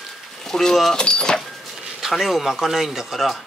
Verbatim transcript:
これは種をまかないんだから